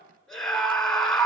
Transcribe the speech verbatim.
(no speech)